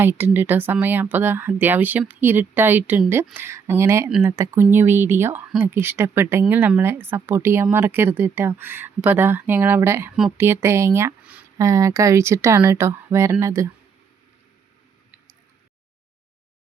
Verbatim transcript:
ആയിട്ടുണ്ട് കേട്ടോ സമയം. അപ്പോൾ അത്യാവശ്യം ഇരുട്ടായിട്ടുണ്ട്. അങ്ങനെ ഇന്നത്തെ കുഞ്ഞു വീഡിയോ നിങ്ങൾക്ക് ഇഷ്ടപ്പെട്ടെങ്കിൽ നമ്മളെ സപ്പോർട്ട് ചെയ്യാൻ മറക്കരുത് കേട്ടോ. അപ്പോൾ അതാ ഞങ്ങളവിടെ മുട്ടിയ തേങ്ങ കഴിച്ചിട്ടാണ് കേട്ടോ വരണത്.